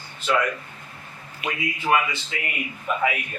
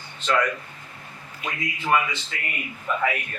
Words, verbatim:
So we need to understand behaviour.